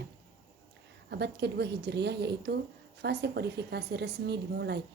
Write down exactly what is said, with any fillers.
Abad kedua Hijriah, yaitu fase kodifikasi resmi dimulai.